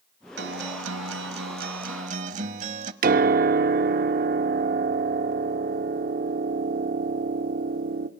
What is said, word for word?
(no speech)